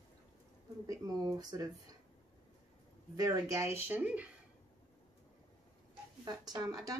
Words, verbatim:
A little bit more sort of variegation, but um, I don't